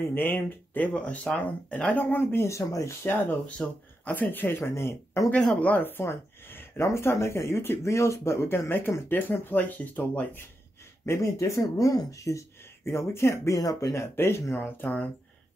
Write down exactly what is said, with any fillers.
named David Asylum, and I don't want to be in somebody's shadow, so I'm finna change my name. And we're gonna have a lot of fun. And I'm gonna start making YouTube videos, but we're gonna make them in different places, so like maybe in different rooms. Cause you know we can't be up in that basement all the time.